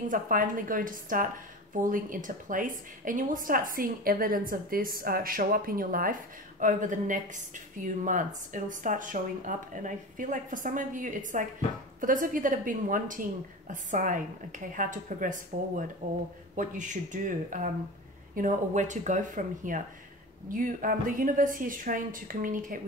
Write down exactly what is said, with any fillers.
things are finally going to start falling into place, and you will start seeing evidence of this uh, show up in your life over the next few months. It'll start showing up, and I feel like for some of you, it's like, for those of you that have been wanting a sign, okay, how to progress forward or what you should do, um, you know, or where to go from here, you, um, the universe here is trying to communicate with